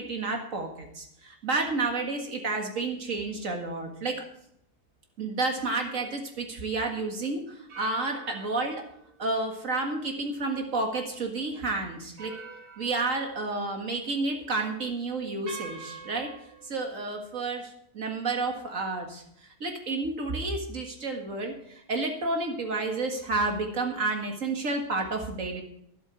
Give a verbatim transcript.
in our pockets. But nowadays it has been changed a lot. Like the smart gadgets which we are using are evolved uh, from keeping from the pockets to the hands. Like we are uh, making it continue usage, right? So uh, for number of hours, like in today's digital world, electronic devices have become an essential part of daily